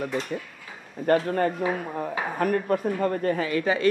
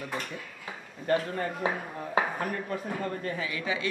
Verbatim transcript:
দেখে, যার জন্য একদম হান্ড্রেড পার্সেন্ট হবে যে হ্যাঁ এটা